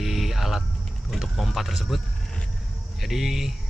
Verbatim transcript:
di alat untuk pompa tersebut. Jadi